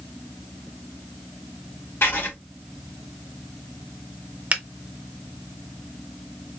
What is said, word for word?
(no speech)